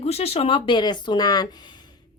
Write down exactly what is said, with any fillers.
گوش شما برسونن.